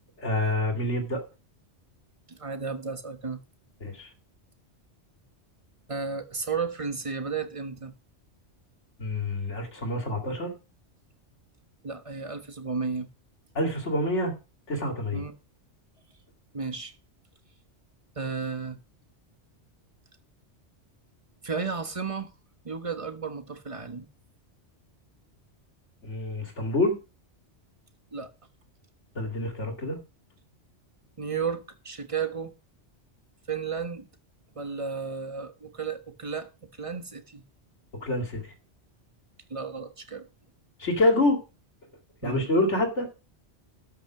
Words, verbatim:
آه مين اللي يبدأ؟ عادي هبدأ أسألك أنا. ماشي. آه، الثورة الفرنسية بدأت إمتى؟ مم، ألف وتسعمية وسبعتاشر. لأ، هي ألف وسبعمية. ألف وسبعمية وتسعة وتمانين. مم، ماشي. آه، في أي عاصمة يوجد أكبر مطار في العالم؟ مم، اسطنبول. لأ. طب اديني اختيارات كده. نيويورك، شيكاغو، فنلاند، ولا وكلا وكلا وكلاند سيتي؟ اوكلاند سيتي. لا غلط، شيكاغو. شيكاغو. يعني مش نيويورك حتى.